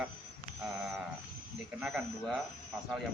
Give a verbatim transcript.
uh, dikenakan dua pasal yang